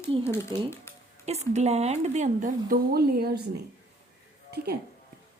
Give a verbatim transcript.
की है बेटे, इस ग्लैंड दे अंदर दो लेयर्स ने, ठीक है।